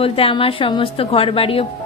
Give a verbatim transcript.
বলতে আমার সমস্ত ঘর বাড়িও